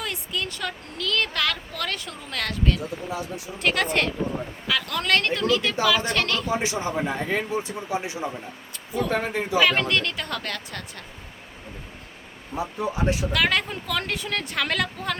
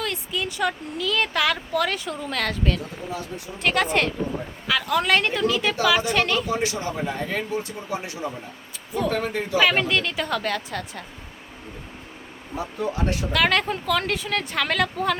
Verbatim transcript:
Screenshot নিয়ে তারপরে শোরুমে আসবেন, ঠিক আছে? আর অনলাইনে তো নিতে পারছেনই, কোনো কন্ডিশন হবে না, अगेन বলছি কোনো কন্ডিশন হবে না, ফুল পেমেন্ট দিতে হবে, পেমেন্ট দিয়ে নিতে হবে। আচ্ছা আচ্ছা, মাত্র আঠাশশো টাকা, কারণ এখন কন্ডিশনের ঝামেলা পোহানো